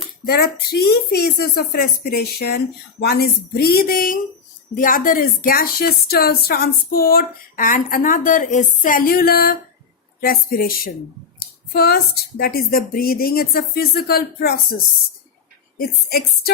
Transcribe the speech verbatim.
There are three phases of respiration. One is breathing, the other is gaseous transport, and another is cellular respiration. First, that is the breathing. It's a physical process. It's external.